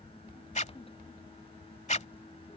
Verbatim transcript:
(no speech)